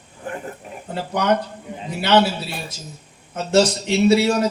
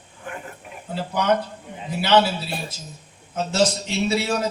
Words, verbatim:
અને પાંચ જ્ઞાન ઇન્દ્રિયો છે. આ દસ ઇન્દ્રિયો